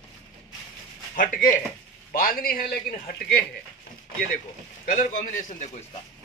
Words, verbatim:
हटके है, बांधनी है लेकिन हटके है। ये देखो कलर कॉम्बिनेशन देखो इसका।